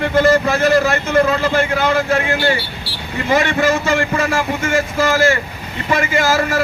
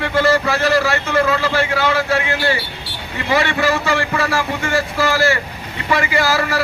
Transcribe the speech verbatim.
ప్రజలు రైతులు రోడ్లపైకి రావడం జరిగింది. ఈ మోడీ ప్రభుత్వం ఇప్పుడన్నా బుద్ధి తెచ్చుకోవాలి. ఇప్పటికే ఆరున్నర